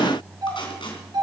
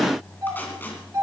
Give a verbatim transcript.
(no speech)